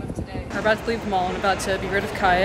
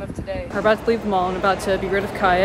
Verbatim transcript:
Today. We're about to leave the mall and about to be rid of Kaya.